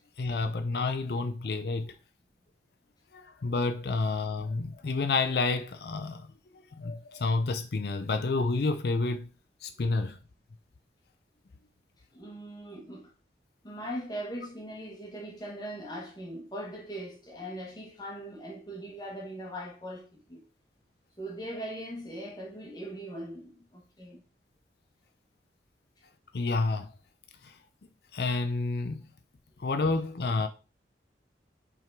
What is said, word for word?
Yeah, but now he don't play, right? But um, even I like uh, some of the spinners. By the way, who is your favorite spinner? Mm, my favorite spinner is Ravichandran Ashwin for the test, and Rashid Khan and Kuldeep Yadav in the white ball cricket. So their variants uh, confuse everyone. Okay. Yeah, and what about uh,